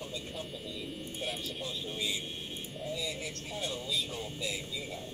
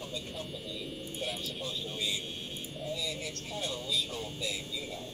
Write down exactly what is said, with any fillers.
the company that I'm supposed to leave. It's kind of a legal thing, you know.